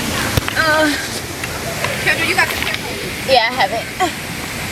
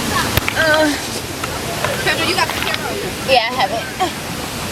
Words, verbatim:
Uh, Treasure, you got the camera? Yeah, I have it.